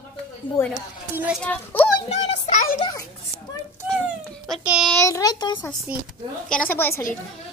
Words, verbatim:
Bueno, y nuestro... ¡Uy, no, no salgas! ¿Por qué? Porque el reto es así, que no se puede salir.